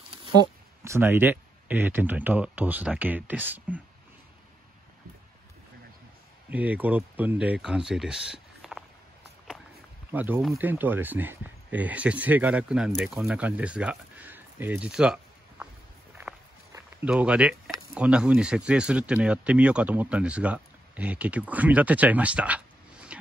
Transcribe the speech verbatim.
をつないで、えー、テントにと通すだけです。えー、ご、ろっぷんで完成です。まあ、ドームテントはですね、えー、設営が楽なんでこんな感じですが、えー、実は動画でこんな風に設営するっていうのをやってみようかと思ったんですが、えー、結局組み立てちゃいました。